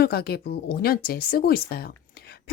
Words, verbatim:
가계부 오 년째 쓰고 있어요.